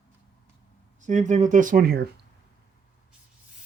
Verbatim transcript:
Same thing with this one here.